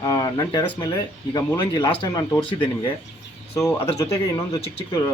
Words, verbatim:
ನನ್ನ ಟೆರೆಸ್ ಮೇಲೆ ಈಗ ಮೂಲಂಗಿ ಲಾಸ್ಟ್ ಟೈಮ್ ನಾನು ತೋರಿಸಿದ್ದೆ ನಿಮಗೆ. ಸೊ ಅದ್ರ ಜೊತೆಗೆ ಇನ್ನೊಂದು ಚಿಕ್ಕ ಚಿಕ್ಕ